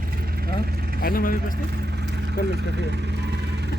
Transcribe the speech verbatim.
Ano mami pasti? Kalos ka